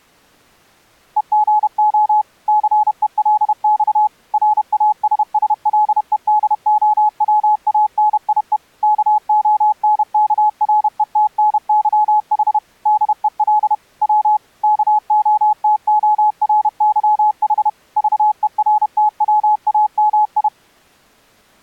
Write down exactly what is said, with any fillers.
(no speech)